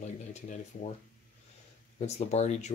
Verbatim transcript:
like nineteen ninety-four. Vince Lombardi,